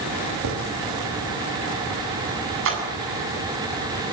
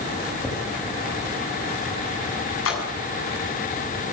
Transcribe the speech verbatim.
(no speech)